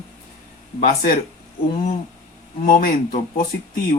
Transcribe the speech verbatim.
va a ser un momento positivo